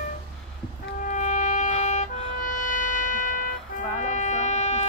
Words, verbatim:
(no speech)